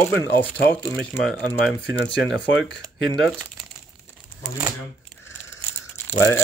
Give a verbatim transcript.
Goblin auftaucht und mich mal an meinem finanziellen Erfolg hindert. Weil er